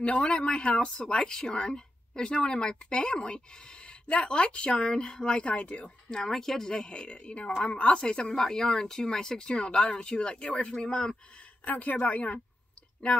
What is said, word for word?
no one at my house likes yarn. There's no one in my family that likes yarn like I do. Now, my kids, they hate it. You know, I'm, I'll say something about yarn to my sixteen-year-old daughter, and she'll be like, get away from me, Mom. I don't care about yarn. Now,